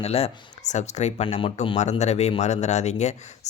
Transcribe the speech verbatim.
சேனலை சப்ஸ்கிரைப் பண்ண மட்டும் மறந்துடவே மறந்துடாதீங்க.